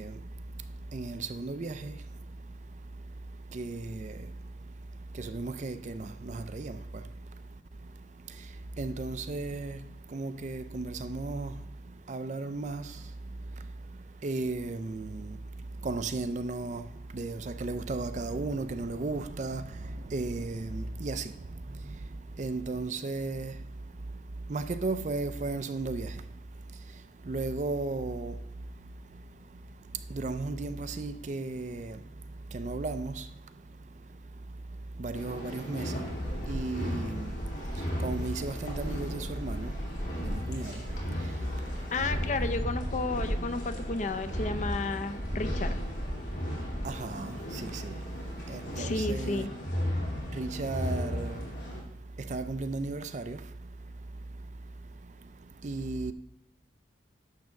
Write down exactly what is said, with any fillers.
en el segundo viaje que, que supimos que, que nos, nos atraíamos, pues. Entonces, como que comenzamos a hablar más, eh, conociéndonos, de, o sea, qué le gustaba a cada uno, qué no le gusta, eh, y así. Entonces, más que todo fue, fue en el segundo viaje. Luego, duramos un tiempo así que, que no hablamos, varios, varios meses, y como me hice bastante amigo de su hermano, de mi cuñado. Ah, claro, yo conozco, yo conozco a tu cuñado, él se llama Richard. Ajá, sí, sí. Entonces, sí, sí. Richard estaba cumpliendo aniversario y